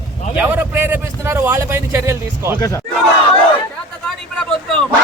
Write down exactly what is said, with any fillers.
ఎవరు ప్రేరేపిస్తున్నారో వాళ్ళపైన చర్యలు తీసుకోవాలి.